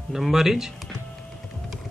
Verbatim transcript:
number is